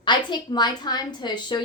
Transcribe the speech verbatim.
I take my time to show